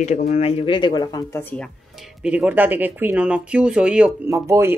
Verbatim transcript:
come meglio crede con la fantasia. Vi ricordate che qui non ho chiuso io, ma voi